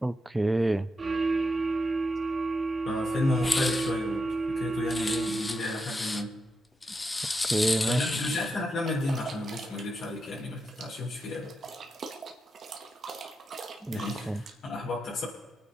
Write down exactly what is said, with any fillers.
اوكي. ففيلم مختلف شوية برضه. فكرته يعني ايه جديدة إلى حد ما. اوكي مش مش ماشي. أحسن أفلام القديمة عشان ما أكذبش ما أكذبش عليك يعني ما تتعشمش فيها أوي. يعني اوكي. أنا أحبطتك صح.